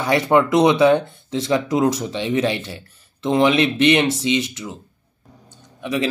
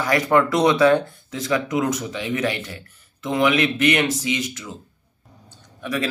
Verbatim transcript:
Highest power to होता है तो इसका टू रूट्स होता है, ये भी राइट है। तो only B and C is true. अब देखिए